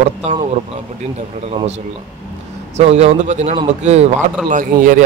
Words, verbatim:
ஒர்த்தான ஒரு ப்ராப்பர்ட்டின்னு டெஃபினட்டாக நம்ம சொல்லலாம். ஸோ இதை வந்து பார்த்திங்கன்னா நமக்கு வாட்டர் லாகிங் ஏரியா